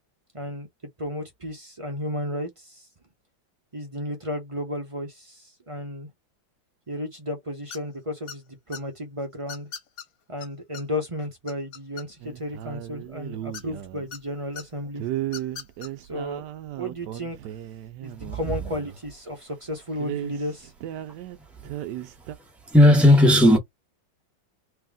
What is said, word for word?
and they promote peace and human rights. He's the neutral global voice, and he reached that position because of his diplomatic background and endorsements by the U N Sing Security Council and approved by the General Assembly. So, what do you think is the common qualities of successful world leaders? Yeah, thank you so much.